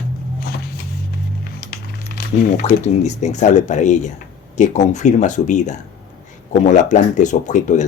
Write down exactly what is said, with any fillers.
Un objeto indispensable para ella, que confirma su vida, como la planta es objeto del